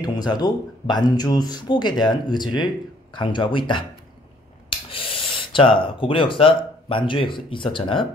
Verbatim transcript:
동사도 만주 수복에 대한 의지를 강조하고 있다. 자, 고구려 역사 만주에 있었잖아.